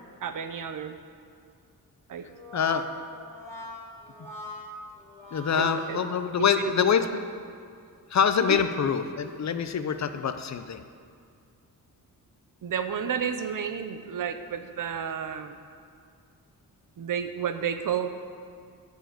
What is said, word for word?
have any other like uh, the well, the way the way it's, how is it made in Peru? Let, let me see if we're talking about the same thing. The one that is made like with the they what they call